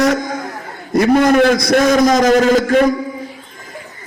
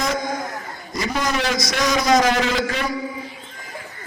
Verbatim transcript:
Emmanuel சேகரனார் அவர்களுக்கும்